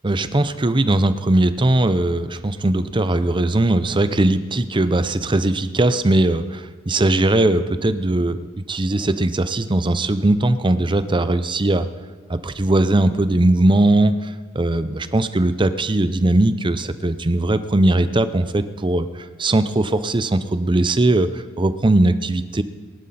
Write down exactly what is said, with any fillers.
Heu, je pense que oui, dans un premier temps, heu, je pense ton docteur a eu raison. Heu, c'est vrai que l'elliptique, heu, bah, c'est très efficace, mais heu, il s'agirait, heu, peut-être de d'utiliser cet exercice dans un second temps quand déjà tu as réussi à apprivoiser un peu des mouvements. Heu, bah, je pense que le tapis, heu, dynamique, heu, ça peut être une vraie première étape en fait pour, heu, sans trop forcer, sans trop te blesser, heu, reprendre une activité